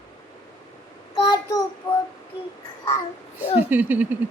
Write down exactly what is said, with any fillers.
Kado poti kado.